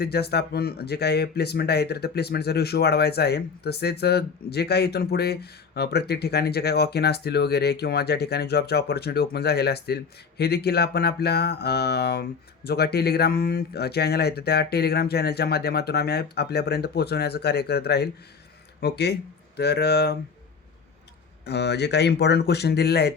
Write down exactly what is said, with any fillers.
जास्त आपण जे काही प्लेसमेंट आहे तर त्या प्लेसमेंटचा रेशो वाढवायचा आहे. तसेच जे काही इथून पुढे प्रत्येक ठिकाणी जे काही वॉक इन असतील वगैरे किंवा ज्या ठिकाणी जॉबच्या ऑपॉर्च्युनिटी ओपन झालेल्या असतील हे देखील आपण आपल्या जो काही टेलिग्राम चॅनल आहे तर त्या टेलिग्राम चॅनलच्या माध्यमातून आम्ही आपल्यापर्यंत पोहोचवण्याचं कार्य करत राहील. ओके, तर जे काही इम्पॉर्टंट क्वेश्चन दिलेले आहेत